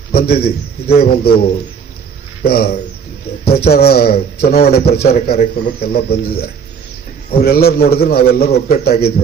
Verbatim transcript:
ಬಂದಿದೆ. ಇದೇ ಒಂದು ಪ್ರಚಾರ ಚುನಾವಣೆ ಪ್ರಚಾರ ಕಾರ್ಯಕ್ರಮಕ್ಕೆಲ್ಲ ಬಂದಿದೆ. ಅವರೆಲ್ಲರೂ ನೋಡಿದ್ರೆ ನಾವೆಲ್ಲರೂ ಒಗ್ಗಟ್ಟಾಗಿದ್ವಿ.